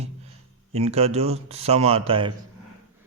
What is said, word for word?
इनका जो सम आता है